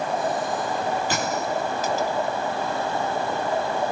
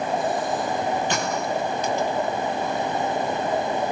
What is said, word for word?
(no speech)